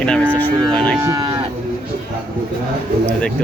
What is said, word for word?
কেনাবেচা শুরু হয় নাই দেখতে